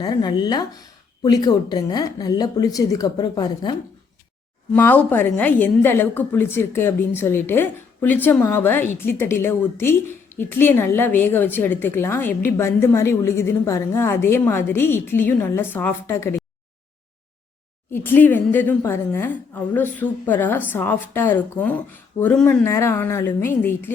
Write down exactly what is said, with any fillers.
நேரம் நல்லா புளிக்க விட்டுருங்க. நல்லா புளிச்சதுக்கப்புறம் பாருங்கள் மாவு பாருங்கள் எந்த அளவுக்கு புளிச்சிருக்கு அப்படின்னு சொல்லிட்டு. புளித்த மாவை இட்லி தட்டியில் ஊற்றி இட்லியை நல்லா வேக வச்சு எடுத்துக்கலாம். எப்படி பந்து மாதிரி உழுகுதுன்னு பாருங்கள். அதே மாதிரி இட்லியும் நல்லா சாஃப்டாக கிடைக்கும். இட்லி வெந்ததும் பாருங்கள் அவ்வளோ சூப்பராக சாஃப்டாக இருக்கும். ஒரு மணி நேரம் ஆனாலுமே இந்த இட்லி